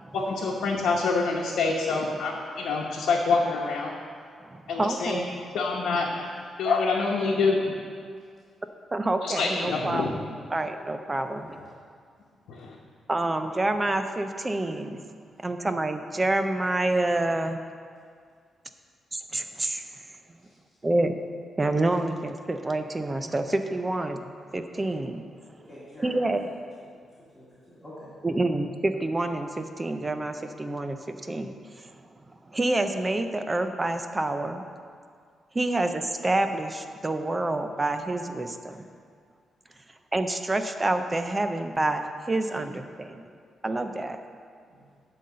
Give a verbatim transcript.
walking to a friend's house where we're going to stay. So, I'm, you know, just like walking around and Okay. listening. So I'm not doing what I normally do. Just Okay, letting you no know. problem. All right, no problem. Um, Jeremiah fifteen. I'm talking about Jeremiah. Yeah, I normally can flip right to my stuff. fifty-one, fifteen. He had mm-mm, fifty-one and fifteen. Jeremiah fifty-one and fifteen. He has made the earth by his power. He has established the world by his wisdom and stretched out the heaven by his understanding. I love that.